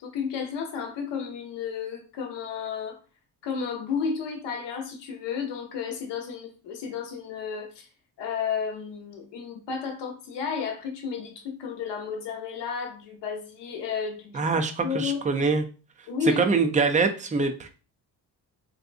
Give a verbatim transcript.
Donc une piadina, c'est un peu comme, une, comme, un, comme un burrito italien, si tu veux. Donc euh, c'est dans une, c'est dans une, euh, une pâte à tortilla et après tu mets des trucs comme de la mozzarella, du basil, euh, du, du Ah, je crois que je piment. connais. C'est comme Oui, une galette, mais...